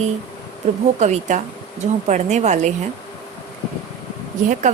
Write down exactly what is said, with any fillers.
प्रभो कविता जो हम पढ़ने वाले हैं, यह